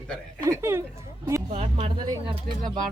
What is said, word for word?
ಪಾಠ ಮಾಡ್ತಾರೆ ಹಿಂಗ ಅರ್ತಿಲ್ಲ.